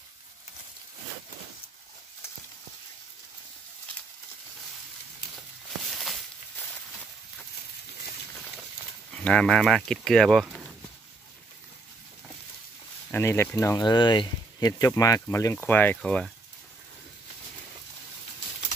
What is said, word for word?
มามามากินเกลือบ่อันนี้แหละพี่น้องเอ้ยเฮ็ดจบมาก็มาเลี้ยงควายเขาว่า